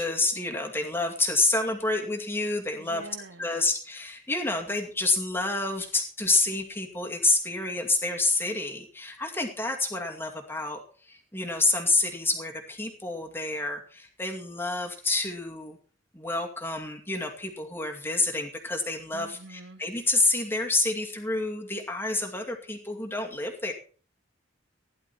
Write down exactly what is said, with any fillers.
just, you know, they love to celebrate with you. They love to Yes. just, you know, they just love t to see people experience their city. I think that's what I love about, you know, some cities where the people there, they love to welcome, you know, people who are visiting because they love Mhm. maybe to see their city through the eyes of other people who don't live there.